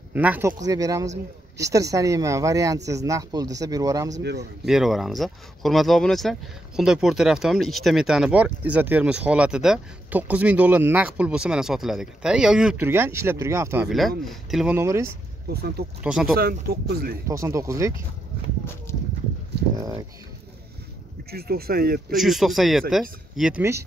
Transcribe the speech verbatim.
Naq to'qqiz ga beramizmi? Shitir Salima variantsiz naq pul desa berib yuboramizmi? Berib yuboramiz. Hurmatli obunachilar, Hyundai Porter avtomobili ikkita metani bor, izotermiz holatida to'qqiz ming dollar naq pul bo'lsa mana sotiladi ekan. Tayyor yurib turgan, ishlab turgan avtomobillar. Telefon nomeringiz? to'qson to'qqizlik. to'qson to'qqizlik. Tak. uch yuz to'qson yetti. uch yuz to'qson yetti. yetmish.